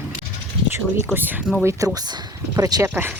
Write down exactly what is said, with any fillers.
Чоловік ось новий трус причепи